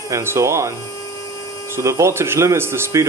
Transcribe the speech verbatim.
and so on. So the voltage limits the speed